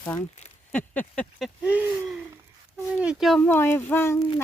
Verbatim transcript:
ฟังไม่ได้จมหอยฟัง